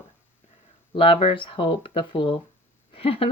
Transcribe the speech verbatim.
Lovers hope the fool.